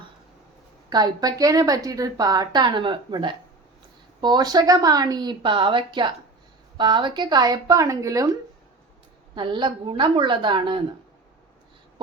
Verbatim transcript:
കൈപ്പക്കേനെ പറ്റിയിട്ടൊരു പാട്ടാണ് ഇവിടെ. പോഷകമാണ് ഈ പാവയ്ക്ക. പാവയ്ക്ക കയ്പ്പാണെങ്കിലും നല്ല ഗുണമുള്ളതാണ് എന്ന്.